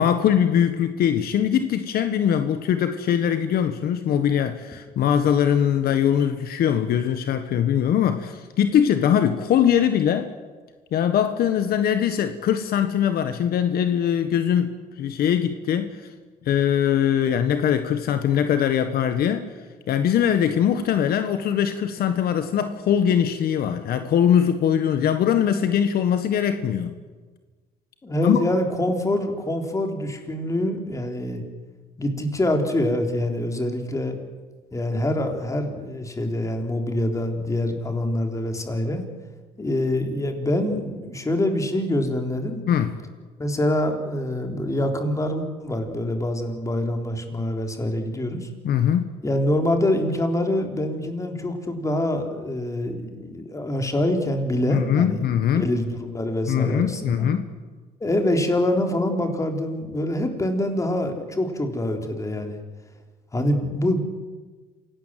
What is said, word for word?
makul bir büyüklükteydi. Şimdi gittikçe bilmiyorum bu türde şeylere gidiyor musunuz? Mobilya mağazalarında yolunuz düşüyor mu? Gözünüz çarpıyor mu bilmiyorum ama gittikçe daha bir kol yeri bile yani baktığınızda neredeyse kırk santime var. Şimdi ben el, gözüm şeye gitti. Ee, yani ne kadar kırk santim ne kadar yapar diye. Yani bizim evdeki muhtemelen otuz beş kırk santim arasında kol genişliği var. Yani kolunuzu koyduğunuz. Yani buranın mesela geniş olması gerekmiyor. Evet ama yani konfor konfor düşkünlüğü yani gittikçe artıyor. Evet yani özellikle yani her her şeyde yani mobilyada diğer alanlarda vesaire. Ee, ben şöyle bir şey gözlemledim. Hı. Mesela e, yakınlarım var böyle bazen bayramlaşmaya vesaire gidiyoruz. Hı hı. Yani normalde imkanları benimkinden çok çok daha e, aşağıyken bile hı hı. Hani, gelir durumları vesaire açısından. Ev eşyalarına falan bakardım böyle hep benden daha çok çok daha ötede yani. Hani bu